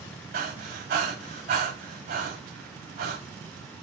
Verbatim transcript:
(no speech)